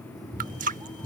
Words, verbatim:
(no speech)